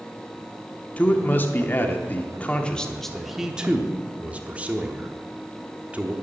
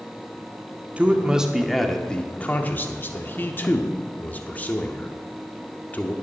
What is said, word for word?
To it must be added the consciousness that he too was pursuing her. To